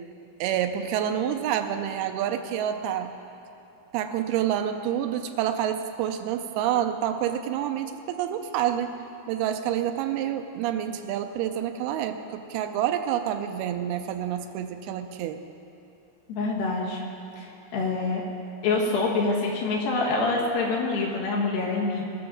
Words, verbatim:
É, porque ela não usava, né? Agora que ela tá, tá controlando tudo, tipo, ela faz esses posts dançando, tal, coisa que normalmente as pessoas não fazem. Mas eu acho que ela ainda tá meio na mente dela presa naquela época, porque agora que ela tá vivendo, né? Fazendo as coisas que ela quer. Verdade. É, eu soube recentemente, ela, ela escreveu um livro, né? A Mulher em Mim.